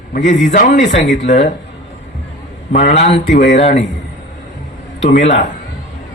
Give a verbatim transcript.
म्हणजे जिजाऊंनी सांगितलं, मरणांती वैराणी तो मेला